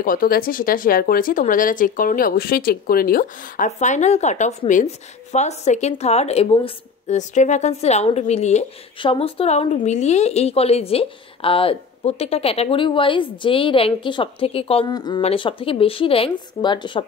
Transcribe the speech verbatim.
কত গেছে সেটা শেয়ার করেছি, তোমরা যারা চেক করোনি অবশ্যই চেক করে নিও। আর final cut off means first second third এবং স্ট্রে ভ্যাকান্সি রাউন্ড মিলিয়ে সমস্ত রাউন্ড মিলিয়ে এই কলেজে প্রত্যেকটা ক্যাটাগরি ওয়াইজ যেই র্যাঙ্কে সব থেকে কম মানে সব থেকে বেশি র্যাঙ্কস বাট সব